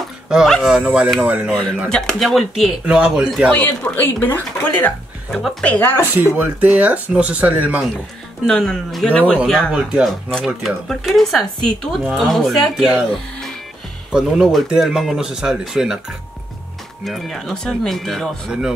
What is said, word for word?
Oh, no vale, no vale, no vale, no vale. Ya, ya volteé. No ha volteado. Oye, oye, ¿verdad? ¿Cuál era? Te voy a pegar. Si volteas, no se sale el mango. No, no, no, yo no, no he volteado. No has volteado, no has volteado. ¿Por qué eres así? Tú, no como has sea volteado. que... Cuando uno voltea, el mango no se sale, suena. Ya, ya no seas mentiroso. Ya,